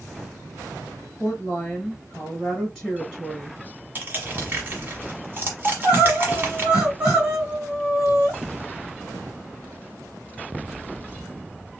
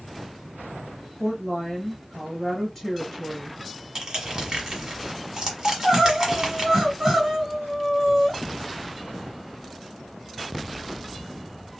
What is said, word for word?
Port Lyon, Colorado Territory.